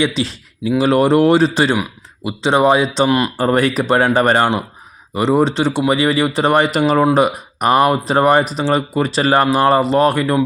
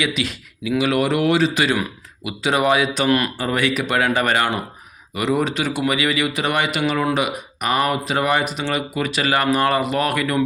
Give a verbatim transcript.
യത്തി നിങ്ങൾ ഓരോരുത്തരും ഉത്തരവാദിത്വം നിർവഹിക്കപ്പെടേണ്ടവരാണ്. ഓരോരുത്തർക്കും വലിയ വലിയ ഉത്തരവാദിത്തങ്ങളുണ്ട്. ആ ഉത്തരവാദിത്തങ്ങളെക്കുറിച്ചെല്ലാം നാളെ അള്ളാഹുവിൻ്റെ